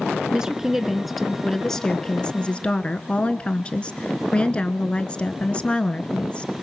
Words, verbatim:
Mister King advanced to the foot of the staircase as his daughter, all unconscious, ran down with a light step and a smile on her face.